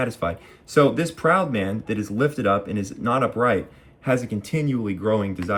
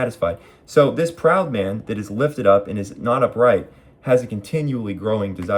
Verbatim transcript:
satisfied. So this proud man that is lifted up and is not upright has a continually growing desire.